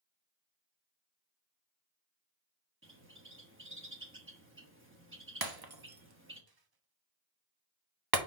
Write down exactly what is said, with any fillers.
(no speech)